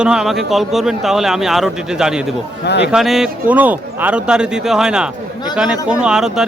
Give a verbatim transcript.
হয় আমাকে কল করবেন, তাহলে আমি আরও ডিটেল জানিয়ে দেবো। এখানে কোনো আড়তদারি দিতে হয় না, এখানে কোনো আড়তদারি